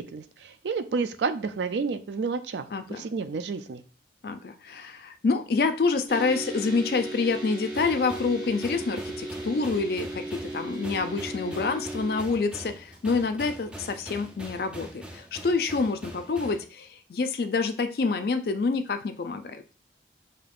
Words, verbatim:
деятельность или поискать вдохновение в мелочах Ага. повседневной жизни. Ага. Ну, я тоже стараюсь замечать приятные детали вокруг, интересную архитектуру или какие-то там необычные убранства на улице, но иногда это совсем не работает. Что еще можно попробовать, если даже такие моменты ну никак не помогают?